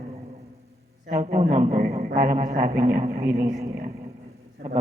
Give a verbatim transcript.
cellphone number para masabi niya ang feelings niya.